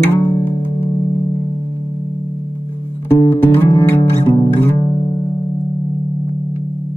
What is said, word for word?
(no speech)